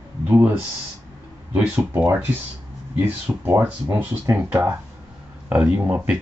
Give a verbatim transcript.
duas, dois suportes, e esses suportes vão sustentar ali uma pequena